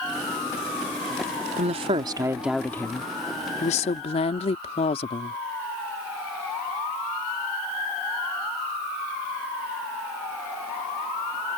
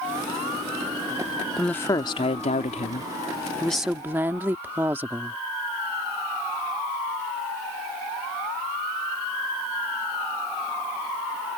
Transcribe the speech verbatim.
From the first I had doubted him. He was so blandly plausible.